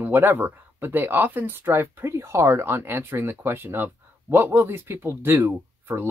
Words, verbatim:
whatever, but they often strive pretty hard on answering the question of, what will these people do for